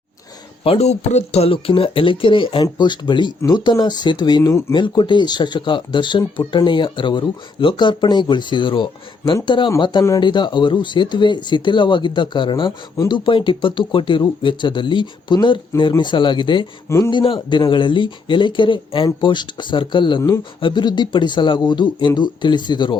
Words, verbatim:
ಪಾಂಡವಪುರ ತಾಲೂಕಿನ ಎಲೆಕೆರೆ hand post ಬಳಿ ನೂತನ ಸೇತುವೆಯನ್ನು ಮೇಲ್ಕೋಟೆ ಶಾಸಕ ದರ್ಶನ್ ಪುಟ್ಟಣ್ಣಯ್ಯ ರವರು ಲೋಕಾರ್ಪಣೆಗೊಳಿಸಿದರು. ನಂತರ ಮಾತನಾಡಿದ ಅವರು, ಸೇತುವೆ ಶಿಥಿಲವಾಗಿದ್ದ ಕಾರಣ ಒಂದು ಪಾಯಿಂಟ್ ಇಪ್ಪತ್ತು ಕೋಟಿ ರು ವೆಚ್ಚದಲ್ಲಿ ಪುನರ್ ನಿರ್ಮಿಸಲಾಗಿದೆ. ಮುಂದಿನ ದಿನಗಳಲ್ಲಿ ಎಲೆಕೆರೆ ಹ್ಯಾಂಡ್ ಪೋಸ್ಟ್ ಸರ್ಕಲ್ ಅನ್ನು ಅಭಿವೃದ್ಧಿಪಡಿಸಲಾಗುವುದು ಎಂದು ತಿಳಿಸಿದರು.